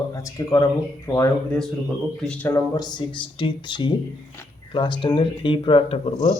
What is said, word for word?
আজকে করাবো প্রয়োগ দিয়ে শুরু করব। পৃষ্ঠা নম্বর সিক্সটি থ্রি, ক্লাস টেনের এই প্রয়োগটা করব।